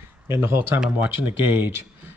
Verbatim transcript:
And the whole time I'm watching the gauge,